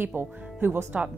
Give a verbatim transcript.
people who will stop